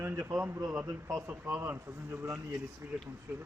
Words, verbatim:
Önce falan buralarda bir fal sokağı varmış. Az önce buranın yerlisi bile konuşuyordu.